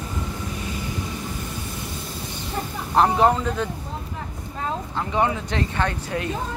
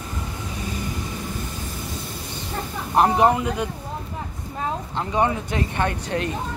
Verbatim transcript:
I'm going to the. I'm going to D K T.